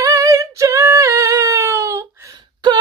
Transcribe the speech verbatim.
angel.